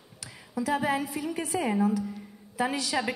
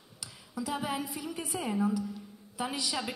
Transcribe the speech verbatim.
Und habe einen Film gesehen und dann ist ich habe